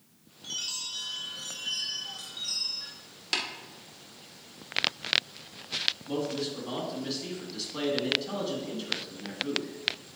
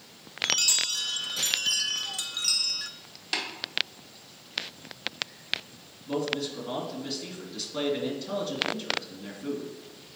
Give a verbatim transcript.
Both Miss Bravant and Miss Seifert displayed an intelligent interest in their food.